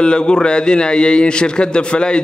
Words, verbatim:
lagu raadinayay in shirkadda Fly